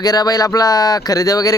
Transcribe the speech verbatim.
वगैरे बैल आपला खरेदी वगैरे